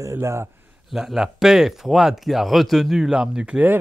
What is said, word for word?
La, la, la paix froide qui a retenu l'arme nucléaire